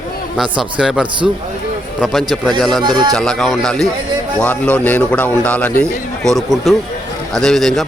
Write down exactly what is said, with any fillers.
నా సబ్స్క్రైబర్స్ ప్రపంచ ప్రజలందరూ చల్లగా ఉండాలి, వారిలో నేను కూడా ఉండాలని కోరుకుంటూ, అదేవిధంగా